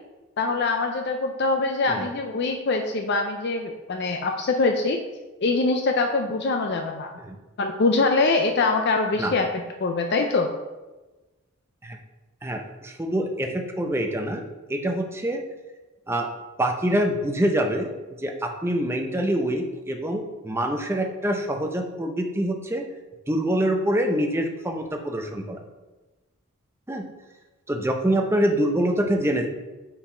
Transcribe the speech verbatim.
তাহলে আমার যেটা করতে হবে যে হুম। আমি যে উইক হয়েছি বা আমি যে মানে আপসেট হয়েছি, এই জিনিসটা কাউকে বোঝানো যাবে না, হুম। কারণ বুঝালে এটা আমাকে আরো বেশি না। এফেক্ট করবে, তাই তো? হ্যাঁ, হ্যাঁ, শুধু এফেক্ট করবে এটা না, এটা হচ্ছে আহ, বাকিরা বুঝে যাবে যে আপনি মেন্টালি উইক, এবং মানুষের একটা সহজাত প্রবৃত্তি হচ্ছে দুর্বলের উপরে নিজের ক্ষমতা প্রদর্শন করা। হ্যাঁ, তো যখনই আপনার এই দুর্বলতাটা জেনে